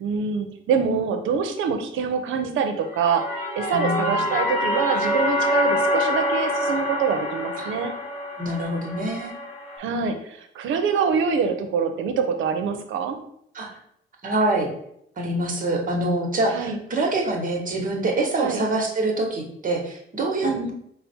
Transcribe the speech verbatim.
うーん、でも、どうしても危険を感じたりとか、餌を探したいときは自分の力で少しだけ進むことができますね。なるほどね。はい。クラゲが泳いでるところって見たことありますか？あ、はい、あります。あの、じゃあ、はい。クラゲがね、自分で餌をはい。探してる時って、どうやっうんうん。